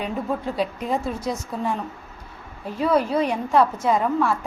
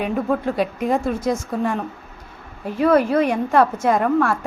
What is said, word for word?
రెండు బొట్లు గట్టిగా తుడిచేసుకున్నాను. అయ్యో అయ్యో ఎంత అపచారం! మా అత్త